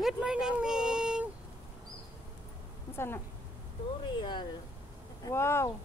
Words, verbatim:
Good morning, Ming. Sana? Tutorial. Wow.